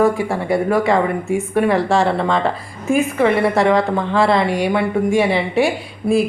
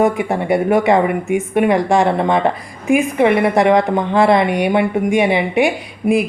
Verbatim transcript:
గదిలోకి తన గదిలోకి ఆవిడని తీసుకుని వెళ్తారన్నమాట. తీసుకువెళ్ళిన తర్వాత మహారాణి ఏమంటుంది అని అంటే, నీ